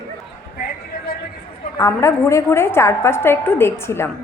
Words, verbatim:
আমরা ঘুরে ঘুরে চারপাশটা একটু দেখছিলাম।